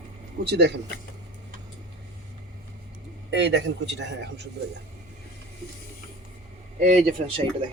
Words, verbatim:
কুচি দেখেন, এই দেখেন কুচিটা, হ্যাঁ এখন সুন্দর। এই যে ফ্রেন্ডস শাড়িটা দেখেন।